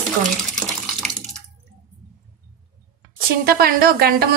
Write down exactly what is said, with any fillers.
చింతపండు గంట